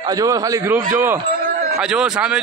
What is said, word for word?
આ જુઓ ખાલી ગ્રુપ જુઓ, આ જુઓ સામે